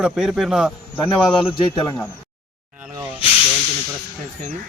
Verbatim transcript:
పేరు పేరున ధన్యవాదాలు. జై తెలంగాణ. నాలుగవ జయంతిని పురస్కరించుకొని